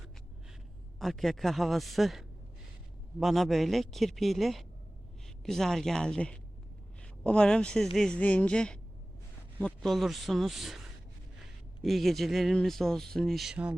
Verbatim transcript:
Akyaka havası bana böyle kirpiyle güzel geldi. Umarım siz de izleyince mutlu olursunuz. İyi gecelerimiz olsun inşallah.